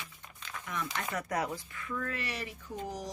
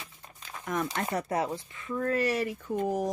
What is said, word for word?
Um, I thought that was pretty cool.